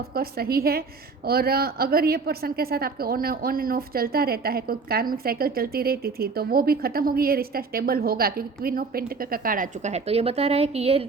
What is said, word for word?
Of course सही है। और अगर ये पर्सन के साथ आपके ऑन ऑन एंड ऑफ चलता रहता है, कोई कार्मिक साइकिल चलती रहती थी, तो वो भी ख़त्म होगी, ये रिश्ता स्टेबल होगा, क्योंकि क्वीन ऑफ पेंटिकल का कार्ड आ चुका है। तो ये बता रहा है कि ये